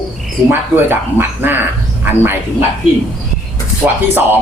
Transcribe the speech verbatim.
คูมัดด้วยกับหมัดหน้าอันใหม่ถึงหมัดทิ่มช็อตที่สอง